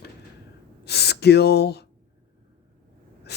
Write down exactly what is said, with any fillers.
skill,